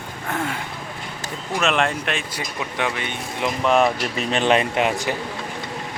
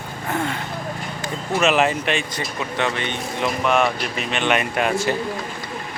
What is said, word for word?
পুরা লাইনটাই চেক করতে হবে, এই লম্বা যে বিমের লাইনটা আছে